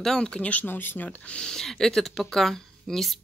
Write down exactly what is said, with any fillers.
Да, он, конечно, уснет. Этот пока не спит.